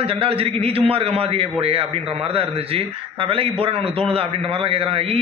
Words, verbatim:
ஜெண்டா வச்சிருக்கி நீ சும்மா இருக்க மாதிரியே போறியே அப்படின்ற மாதிரி தான் இருந்துச்சு. நான் விலைக்கு போறேன்னு உனக்கு தோணுதா அப்படின்ற மாதிரிலாம் கேட்குறாங்க.